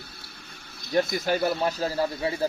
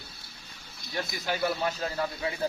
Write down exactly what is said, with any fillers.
Jersey Sahiwal माशाल्लाह जनाब गाड़ी का